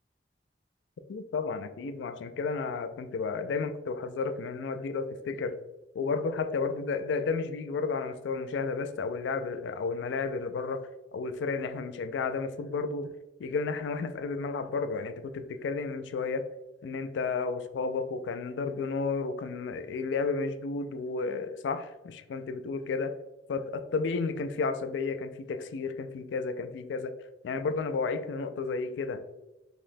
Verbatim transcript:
أكيد طبعا أكيد، وعشان كده أنا كنت ب- دايما كنت بحذرك من النوع دي لو تفتكر. وبرضه حتى برضه ده, ده, ده مش بيجي برضه على مستوى المشاهدة بس، أو اللعب أو الملاعب اللي بره، أو الفرق اللي إحنا بنشجعها. ده المفروض برضه يجي لنا إحنا وإحنا في قلب الملعب برضه. يعني أنت كنت بتتكلم من شوية إن أنت وصحابك وكان ضرب نار وكان اللعب مشدود، وصح مش كنت بتقول كده؟ فالطبيعي إن كان في عصبية، كان في تكسير، كان في كذا كان في كذا. يعني برضه أنا بوعيك لنقطة زي كده.